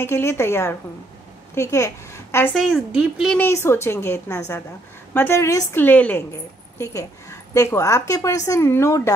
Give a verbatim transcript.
के लिए तैयार हूँ, ठीक है। ऐसे ही डीपली नहीं सोचेंगे इतना ज्यादा, मतलब रिस्क ले लेंगे, ठीक है। देखो आपके पर्सन नो डाउट